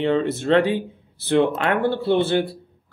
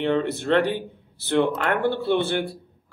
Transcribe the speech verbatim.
here is ready. So I'm going to close it,